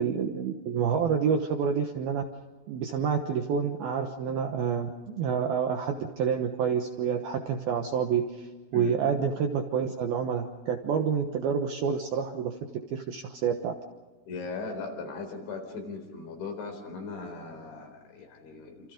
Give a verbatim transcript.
ال- ال- المهارة دي والخبرة دي في إن أنا بسماعة التليفون عارف إن أنا آه، آه، أحدد كلامي كويس وأتحكم في أعصابي مم. وأقدم خدمة كويسة للعملاء. كانت برضو من تجارب الشغل الصراحة اللي ضافت لي كتير في الشخصية بتاعتي. يا لا، ده انا عايزك بقى تفيدني في الموضوع ده، عشان انا يعني